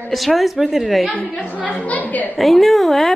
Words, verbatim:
It's Charlie's birthday today. Yeah, that's what I like it. I know.